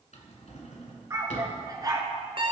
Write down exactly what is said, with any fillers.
(no speech)